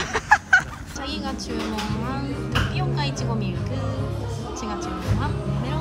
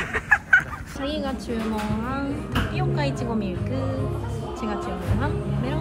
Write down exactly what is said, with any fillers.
자기가 주문한 타피오카 이치고 밀크, 제가 주문한 메론